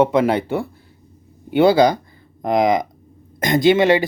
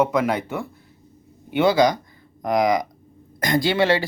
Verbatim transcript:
Open ಆಯಿತು. ಇವಾಗ Gmail I D